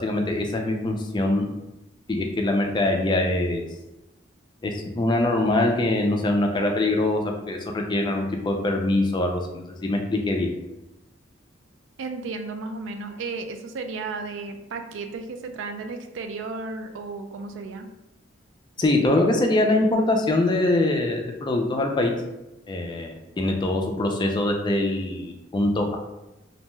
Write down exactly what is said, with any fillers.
Básicamente esa es mi función, y es que la mercadería es, es una normal que no sea una carga peligrosa, porque eso requiere algún tipo de permiso o algo así. No sé si me expliqué bien. Entiendo más o menos. Eh, ¿eso sería de paquetes que se traen del exterior o cómo sería? Sí, todo lo que sería la importación de, de productos al país eh, tiene todo su proceso desde el punto A.